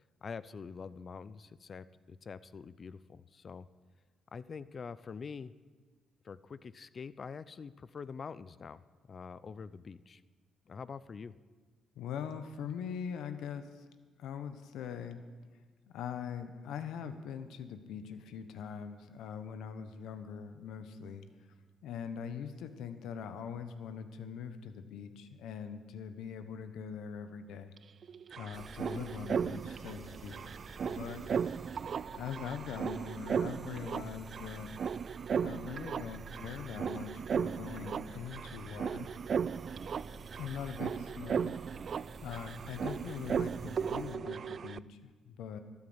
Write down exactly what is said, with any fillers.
I absolutely love the mountains. It's ab it's absolutely beautiful. So, I think, uh, for me, for a quick escape, I actually prefer the mountains now, uh, over the beach. How about for you? Well, for me, I guess I would say I I have been to the beach a few times uh, when I was younger, mostly, and I used to think that I always wanted to move to the beach and to be able to go there every day, uh, to live on the beach, so to speak. But as I've gotten older, I've realized that I really don't care that much about being into water. I'm not a big swimmer. Uh, I definitely like the views of the beach, but